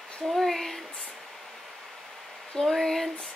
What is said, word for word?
Florence. Florence.